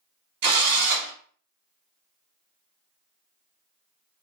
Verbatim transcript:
(no speech)